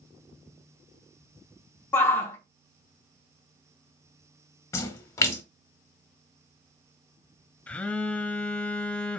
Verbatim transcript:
Fuck! Mm.